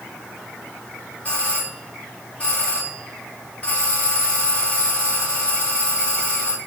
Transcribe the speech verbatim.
(no speech)